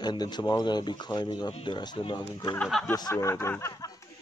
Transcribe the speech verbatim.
And then tomorrow we're going to be climbing up the rest of the mountain, going up this way, I think.